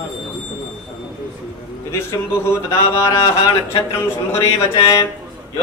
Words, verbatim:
शंभुः तदा वाराः नक्षत्रं शंभुरेव च